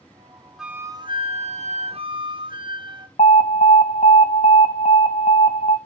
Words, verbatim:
(no speech)